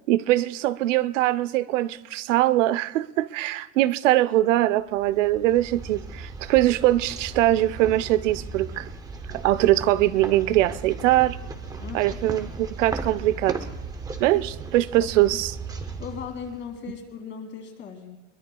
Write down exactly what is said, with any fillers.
E depois só podiam estar não sei quantos por sala. Tinha por estar a rodar. Opa, olha, grande chatice. Depois os planos de estágio foi mais chatice porque à altura de Covid ninguém queria aceitar. Olha, foi um bocado complicado. Mas depois passou-se. Houve alguém que não fez por não ter estágio?